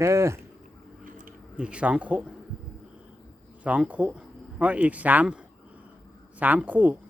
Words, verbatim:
เอออีกสองคู่สองคู่อ๋ออีกสามสามคู่